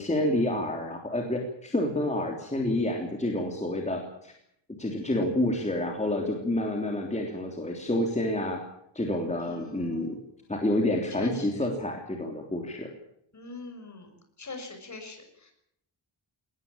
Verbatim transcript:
千里耳，然后呃，不是顺风耳，千里眼的这种所谓的这这这种故事，然后了就慢慢慢慢变成了所谓修仙呀这种的，嗯，啊，有一点传奇色彩这种的故事。嗯，确实确实。